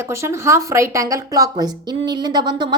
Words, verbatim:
Question half right angle clock wise. ಇನ್ನು ಇಲ್ಲಿಂದ ಬಂದು